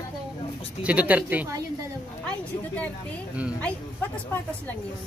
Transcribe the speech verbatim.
Si Duterte. Ay, si Duterte? Hmm. Ay, patas-patas lang yun.